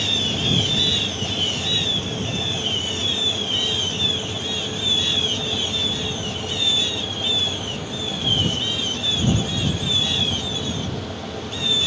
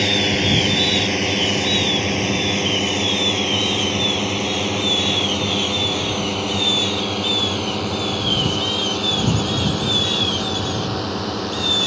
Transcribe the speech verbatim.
(no speech)